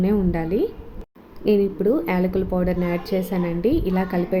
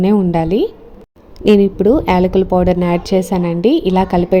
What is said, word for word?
ఉండాలి. నేను ఇప్పుడు యాలకుల పౌడర్ని యాడ్ చేశానండి. ఇలా కలిపే